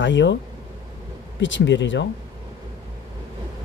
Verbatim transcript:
다이어, 비친별이죠.